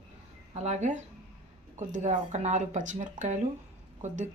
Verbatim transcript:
అలాగే కొద్దిగా ఒక నాలుగు పచ్చిమిరపకాయలు, కొద్దిగా